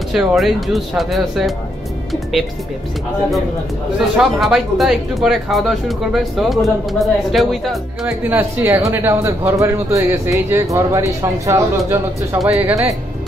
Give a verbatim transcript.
হচ্ছে orange juice, সাথে আছে পেপসি পেপসি তো সব হাবাইতা একটু পরে খাওয়া দাওয়া শুরু করবে। So stay with us. একদিন আসছি, এখন এটা আমাদের ঘর বাড়ির মতো হয়ে গেছে। এই যে ঘর বাড়ি সংসার, লোকজন হচ্ছে সবাই এখানে